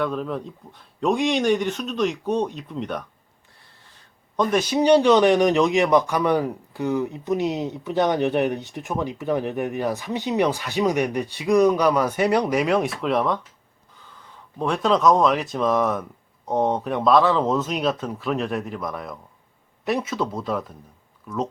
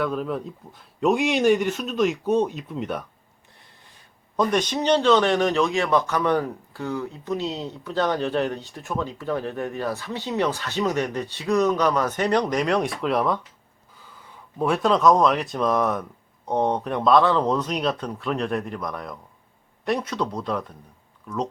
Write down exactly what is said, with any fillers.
그러면 이쁘, 여기 있는 애들이 순두도 있고 이쁩니다. 근데 십 년 전에는 여기에 막 가면 그 이쁜이 이쁘장한 여자애들, 이십 대 초반 이쁘장한 여자애들이 한 삼십 명 사십 명 되는데 지금 가면 한 세 명 네 명 있을걸요 아마? 뭐 베트남 가보면 알겠지만 어 그냥 말하는 원숭이 같은 그런 여자애들이 많아요. 땡큐도 못 알아듣는